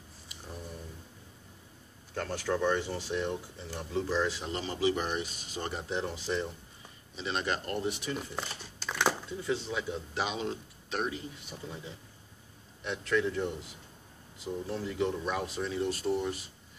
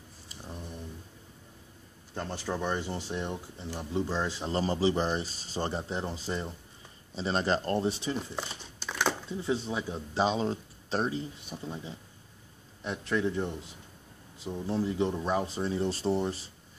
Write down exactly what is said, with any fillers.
Um, got my strawberries on sale and my blueberries. I love my blueberries, so I got that on sale. And then I got all this tuna fish. Tuna fish is like a dollar thirty, something like that, at Trader Joe's. So normally you go to Ralph's or any of those stores,